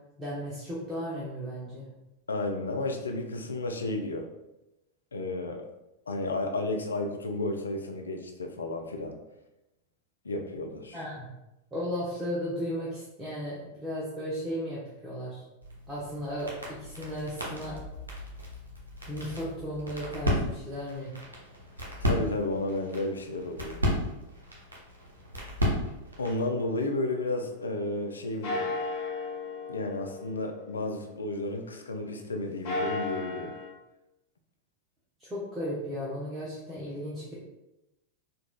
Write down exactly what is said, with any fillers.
denmesi çok daha önemli bence. Aynen ama işte bir kısımda şey diyor. Ee, Hani A- Alex Aykut'un gol sayısını geçti falan filan yapıyorlar. Ha. O lafları da duymak ist yani biraz böyle şey mi yapıyorlar? Aslında ikisinin arasına nifak tohumları tarzı bir şeyler mi? Tabii tabii ona benzer bir şeyler oluyor. Ondan dolayı böyle biraz e, şey yani aslında bazı futbolcuların kıskanıp istemediği bir durum diyebilirim. Çok garip ya. Bana gerçekten ilginç